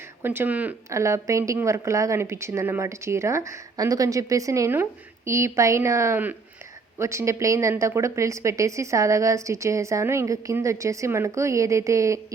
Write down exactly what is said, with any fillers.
కొంచెం అలా painting work లాగా అనిపించింది అన్నమాట చీర. అందుకని చెప్పేసి నేను ఈ పైన వచ్చిండే ప్లెయిన్ అంతా కూడా ప్రిల్స్ పెట్టేసి సాదాగా స్టిచ్ చేసేసాను. ఇంకా కింద వచ్చేసి మనకు ఏదైతే